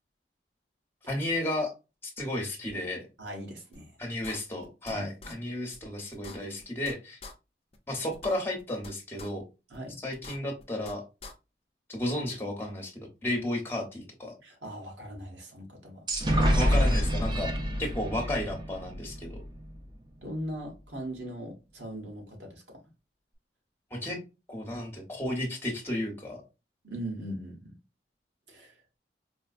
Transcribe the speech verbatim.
カニエがすごい好きで、あ、いいですね。カニエ・ウエスト、はい。カニエ・ウエストがすごい大好きで、まあ、そっから入ったんですけど、はい。最近だったら、ご存知かわかんないですけど、レイボーイ・カーティとか、ああ、わからないです、その方は。わからないですか？なんか、結構若いラッパーなんですけど、もどんな感じのサウンドの方ですか？う結構なんて攻撃的というか、うんうんうん。